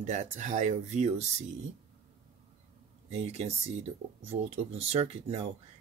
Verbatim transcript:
that higher V O C, and you can see the volt open circuit now